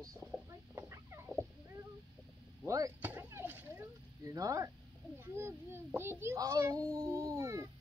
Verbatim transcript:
What? You're not? Did you? Oh!